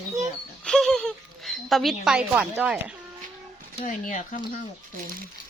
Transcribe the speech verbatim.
ตะวิดไปก่อนจ้อยจ้อยเนี่ยข้ามห้าหกตูน